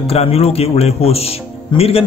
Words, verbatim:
ग्रामीणों के उड़े होश। मीरगंज